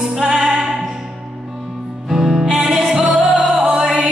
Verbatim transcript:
black.